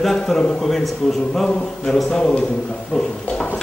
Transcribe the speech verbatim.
Редактора Буковинського журналу Мирослава Лазурка. Прошу.